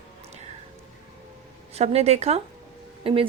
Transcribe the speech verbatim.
सबने देखा इमेज